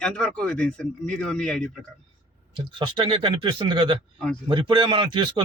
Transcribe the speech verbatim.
ఎంతవరకు మీకు మీ ఐడియా ప్రకారం స్పష్టంగా కనిపిస్తుంది కదా, మరి ఇప్పుడే మనం తీసుకొని